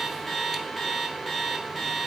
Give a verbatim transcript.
(no speech)